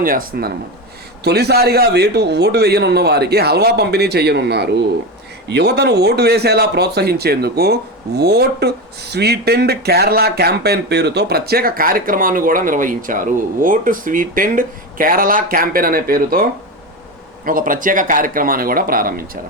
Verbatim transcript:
చేస్తుందన్నమాట. తొలిసారిగా వేటు ఓటు వేయనున్న వారికి హల్వా పంపిణీ చేయనున్నారు. యువతను ఓటు వేసేలా ప్రోత్సహించేందుకు ఓట్ స్వీటెండ్ కేరళ క్యాంపెయిన్ పేరుతో ప్రత్యేక కార్యక్రమాన్ని కూడా నిర్వహించారు. ఓట్ స్వీటెండ్ కేరళ క్యాంపెయిన్ అనే పేరుతో ఒక ప్రత్యేక కార్యక్రమాన్ని కూడా ప్రారంభించారు.